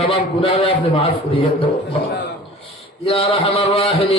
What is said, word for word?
तमाम गुनाह आपने माफ करिए या रहमान राहिमीन।